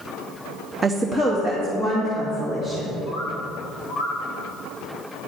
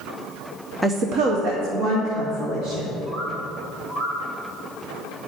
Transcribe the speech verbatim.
I suppose that's one consolation.